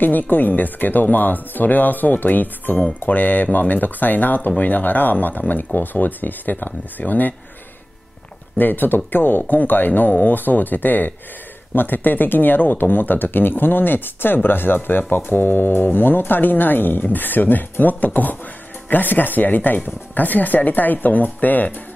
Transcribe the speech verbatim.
けにくいんですけど、まあ、それはそうと言いつつも、これ、まあ、めんどくさいなと思いながら、まあ、たまにこう、掃除してたんですよね。で、ちょっと今日、今回の大掃除で、まあ、徹底的にやろうと思った時に、このね、ちっちゃいブラシだとやっぱこう、物足りないんですよね。もっとこう、ガシガシやりたいと、ガシガシやりたいと思って、